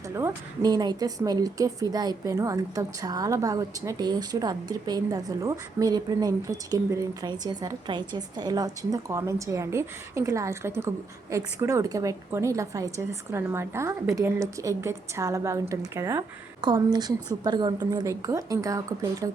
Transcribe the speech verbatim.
అసలు నేనైతే స్మెల్కే ఫిదా అయిపోయాను. అంత చాలా బాగా వచ్చినాయి. టేస్ట్ కూడా అదిరిపోయింది. అసలు మీరు ఎప్పుడైనా ఇంట్లో చికెన్ బిర్యానీ ట్రై చేశారు? ట్రై చేస్తే ఎలా వచ్చిందో కామెంట్ చేయండి. ఇంకా లాస్ట్లో అయితే ఒక ఎగ్స్ కూడా ఉడకబెట్టుకొని ఇలా ఫ్రై చేసేసుకున్నాను అనమాట. బిర్యానీలోకి ఎగ్ అయితే చాలా బాగుంటుంది కదా, కాంబినేషన్ సూపర్గా ఉంటుంది కదా ఎగ్. ఇంకా ఒక ప్లేట్లో